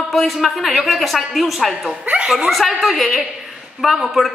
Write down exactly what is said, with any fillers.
os podéis imaginar, yo creo que di un salto. Con un salto llegué. Vamos, por